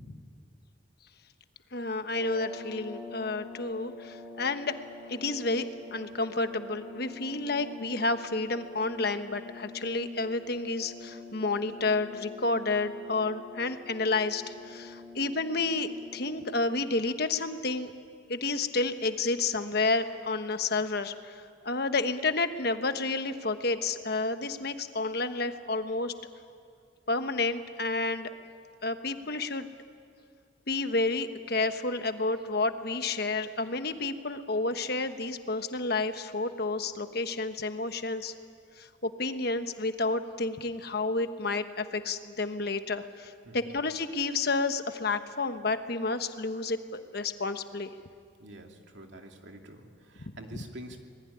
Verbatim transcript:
Uh, I know that feeling uh, too, and it is very uncomfortable. We feel like we have freedom online, but actually, everything is monitored, recorded, or and analyzed. Even we think uh, we deleted something, it is still exists somewhere on a server. Uh, the internet never really forgets. Uh, this makes online life almost permanent, and uh, people should be very careful about what we share. Uh, many people overshare these personal lives, photos, locations, emotions, opinions without thinking how it might affect them later. Technology gives us a platform, but we must use it responsibly. Yes, true. That is very true. And this brings